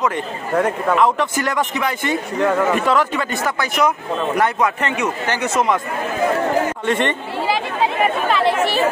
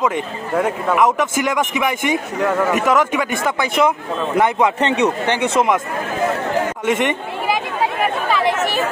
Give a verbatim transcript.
পৰে out of syllabus কিবা আইছি ভিতৰত কিবা ডিস্টার্ব পাইছো নাই পোৱা thank you thank you so much ভালিছি